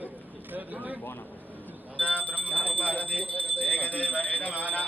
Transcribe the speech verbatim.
ब्रह्म